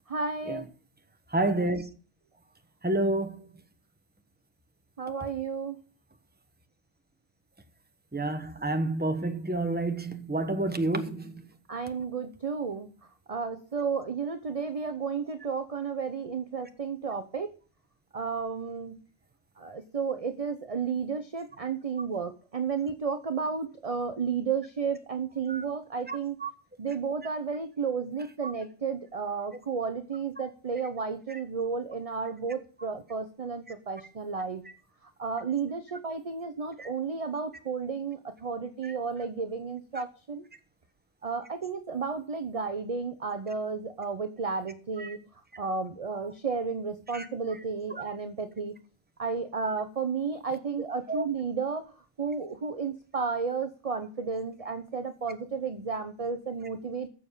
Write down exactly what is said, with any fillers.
Yeah. Hi, Hi there. Hello. how are you? Yeah, I am perfectly all right. What about you? I'm good too. Uh, so, you know, today we are going to talk on a very interesting topic. Um, uh, so, it is leadership and teamwork. And when we talk about uh, leadership and teamwork, I think they both are very closely connected uh, qualities that play a vital role in our both per- personal and professional life. Uh, leadership, I think, is not only about holding authority or like giving instruction. uh, I think it's about like guiding others uh, with clarity, um, uh, sharing responsibility and empathy. I, uh, for me, I think a true leader who who inspires confidence and set a positive examples and motivate